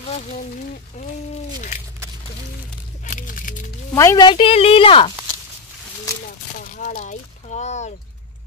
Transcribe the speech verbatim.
वहीं बैठी है लीला। लीला पहाड़ आई पहाड़।